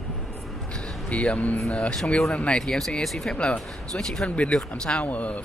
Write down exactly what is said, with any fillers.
Thì um, trong video này thì em sẽ xin phép là giúp anh chị phân biệt được làm sao mà